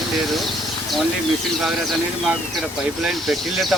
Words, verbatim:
లేదు, only machine Congress అనేది మాకు ఇక్కడ పైప్ లైన్ పెట్టిలే